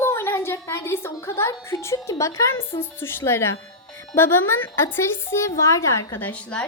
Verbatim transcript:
oynanacak neredeyse, o kadar küçük ki bakar mısınız tuşlara. Babamın Atari'si vardı arkadaşlar.